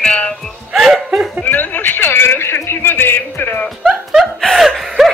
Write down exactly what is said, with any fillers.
Bravo. Non lo so, me lo sentivo dentro.